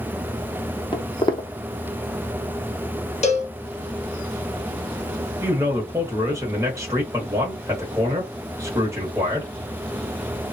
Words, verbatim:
You know the poulterers in the next street but one, at the corner? Scrooge inquired.